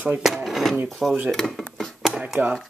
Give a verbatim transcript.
like that, and then you close it back up.